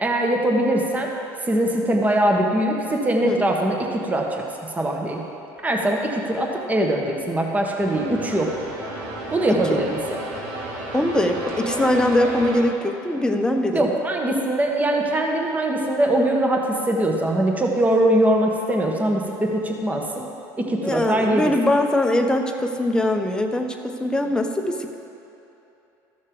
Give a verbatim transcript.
Eğer yapabilirsen sizin site bayağı bir büyük. Sitenin Hı. etrafında iki tur atacaksın sabahleyin. Her sabah iki tur atıp eve döneceksin. Bak başka değil. Üç yok. Bunu yapabilir misin? Onu da yap. İkisini aynı anda yapmama gerek yok değil mi? Birinden birine. Yok. Hangisinde yani kendini hangisinde o gün rahat hissediyorsan, hani çok yor, yormak istemiyorsan bisiklete çıkmazsın. İki tur atar yani, böyle bazen evden çıkasım gelmiyor. Evden çıkasım gelmezse bisiklet